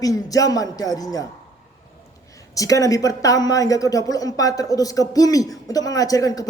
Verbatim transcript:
pinjaman darinya. Jika nabi pertama hingga ke dua puluh empat terutus ke bumi untuk mengajarkan kebenaran